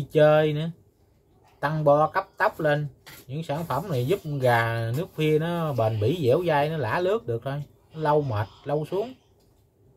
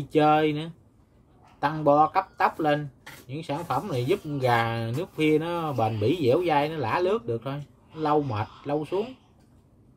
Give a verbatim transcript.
chơi nữa, tăng bo cấp tốc lên. Những sản phẩm này giúp gà nước phi nó bền bỉ dẻo dai, nó lả lướt được thôi, lâu mệt lâu xuống.